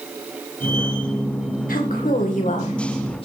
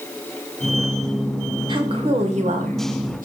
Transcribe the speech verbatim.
How cruel you are.